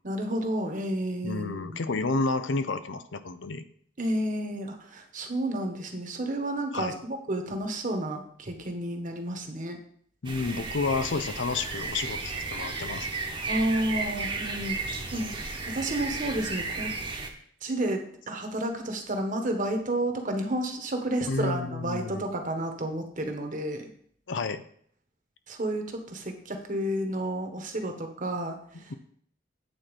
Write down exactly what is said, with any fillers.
なるほど。ええ。うん、結構いろんな国から来ますね、ほんとに。ええ、あ、そうなんですね。それはなんはい。かすごく楽しそうな経験になりますね。うん、僕はそうですね、楽しくお仕事させてもらってます。ああ、うん。でも、私もそうですね、こっちで働くとしたら、まずバイトとか日本食レうストランのバイトーん。とかかなと思ってるので、はい。そういうちょっと接客のお仕事か、